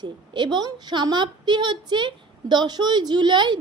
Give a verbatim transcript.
এবং সমাপ্তি হচ্ছে দশই জুলাই